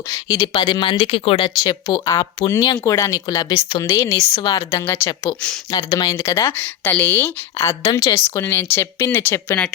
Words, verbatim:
ఇది పది మందికి కూడా చెప్పు, ఆ పుణ్యం కూడా నీకు లభిస్తుంది. నిస్వార్థంగా చెప్పు. అర్థమైంది కదా తల్లి? అర్థం చేసుకొని నేను చెప్పింది చెప్పినట్లు